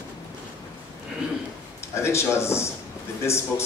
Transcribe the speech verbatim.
I think she was the best spokesperson